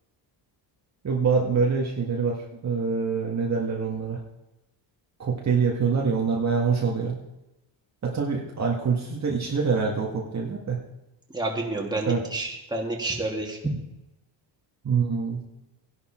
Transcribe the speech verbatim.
Yok, ba- böyle şeyleri var. Ee, ne derler onlara? Kokteyl yapıyorlar ya, onlar bayağı hoş oluyor. Ya tabii alkolsüz de içilir herhalde o kokteyller de. Ya bilmiyorum, benlik Evet. iş. Benlik işler değil. Hmm.